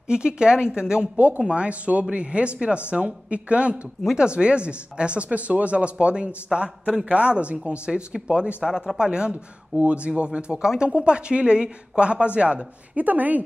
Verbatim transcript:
e que querem entender um pouco mais sobre respiração e canto. Muitas vezes, essas pessoas elas podem estar trancadas em conceitos que podem estar atrapalhando o desenvolvimento vocal, então compartilhe aí com a rapaziada. E também